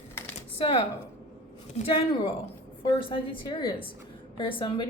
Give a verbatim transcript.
So, general for Sagittarius, there's somebody